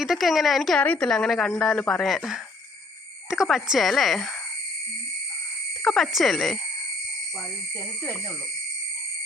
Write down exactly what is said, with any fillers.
ഇതൊക്കെ എങ്ങനെയാ? എനിക്ക് അറിയത്തില്ല അങ്ങനെ കണ്ടാൽ പറയാൻ. ഇതൊക്കെ പച്ചയല്ലേ? ഇതൊക്കെ പച്ചയല്ലേ?